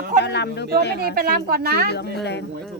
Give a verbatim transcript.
คนลำดูตัวไม่ดีไปลำก่อนนะ